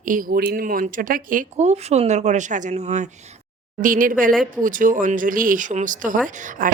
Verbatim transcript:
এই হরিণ মঞ্চটাকে খুব সুন্দর করে সাজানো হয়। দিনের বেলায় পুজো, অঞ্জলি এই সমস্ত হয়, আর